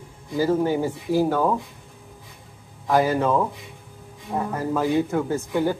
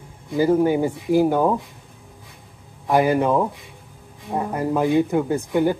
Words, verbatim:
Middle name is Ino, I N O, mm-hmm. and my YouTube is Philip